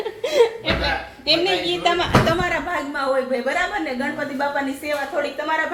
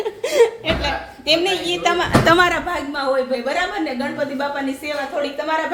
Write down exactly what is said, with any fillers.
એટલે એમને ઈ તમારા ભાગમાં હોય ભાઈ, બરાબર ને? ગણપતિ બાપાની સેવા થોડી તમારા